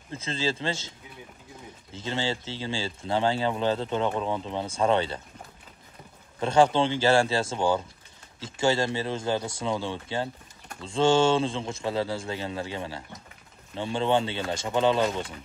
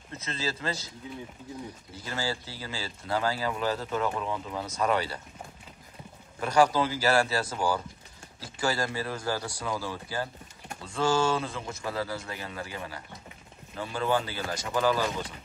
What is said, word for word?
uch yuz yetmish yigirma yetti yigirma yetti Namangan viloyati To'raqo'rg'on tumani Saroyda. Bir hafta o'n kun garantiyasi bor. ikki oydan beri o'zlarida sinovdan o'tgan, uzun-uzun qo'chqarlardan izlaganlarga mana. Number one deganlar, shapaloqlar bo'lsin.